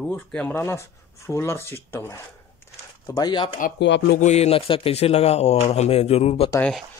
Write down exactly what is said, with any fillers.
उस कैमरा ना solar system है। तो भाई आप आपको आप लोगों को ये नक्शा कैसे लगा और हमें ज़रूर बताएं।